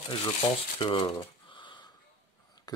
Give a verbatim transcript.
et je pense que